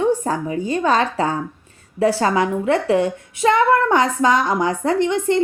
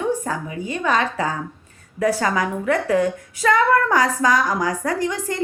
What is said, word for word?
સાંભળીએ વાર્તા. દશામાનું વ્રત શ્રાવણ માસમાં અમાસના દિવસે